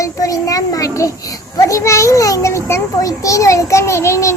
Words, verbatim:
பொரிந்தா மாற்று பொதிவாயில் ஐந்து வித்தன் பொய்த்தே ஒழுக்க நிறைய